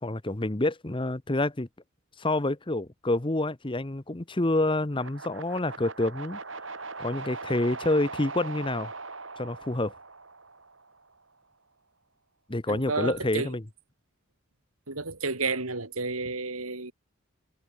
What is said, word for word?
hoặc là kiểu mình biết ờ, thực ra thì so với kiểu cờ vua ấy thì anh cũng chưa nắm rõ là cờ tướng có những cái thế chơi thi quân như nào cho nó phù hợp để có Anh nhiều cái có lợi thích thế cho chơi mình. anh có thích chơi game hay là chơi